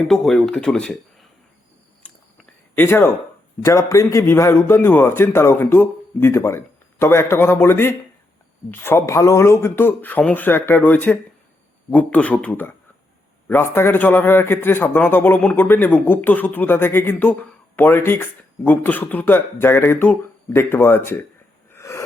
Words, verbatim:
কিন্তু হয়ে উঠতে চলেছে। এছাড়াও যারা প্রেমকে বিবাহের রূপদান দিব ভাবছেন তারাও কিন্তু দিতে পারেন। তবে একটা কথা বলে দিই, সব ভালো হলেও কিন্তু সমস্যা একটা রয়েছে, গুপ্ত শত্রুতা। রাস্তাঘাটে চলাফেরার ক্ষেত্রে সাবধানতা অবলম্বন করবেন এবং গুপ্ত শত্রুতা থেকে কিন্তু পলিটিক্স, গুপ্ত শত্রুতা জায়গাটা কিন্তু দেখতে পাওয়া যাচ্ছে।